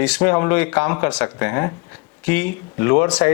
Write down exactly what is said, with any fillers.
इसमें हम लोग एक काम कर सकते हैं कि लोअर साइड